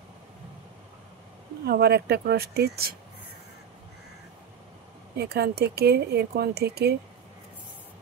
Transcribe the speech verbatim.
আবার একটা cross stitch, এখান থেকে এর কোণ থেকে